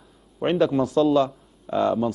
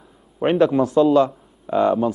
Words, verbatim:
وعندك من صلى من